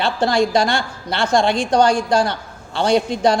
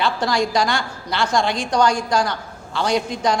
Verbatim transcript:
ವ್ಯಾಪ್ತನಾಗಿದ್ದಾನ, ನಾಶರಹಿತವಾಗಿದ್ದಾನ. ಅವ ಎಷ್ಟಿದ್ದಾನ?